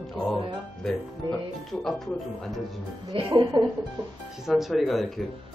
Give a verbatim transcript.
어, 네. 네. 아, 이쪽 앞으로 좀 앉아주시면. 네. 시선 처리가 이렇게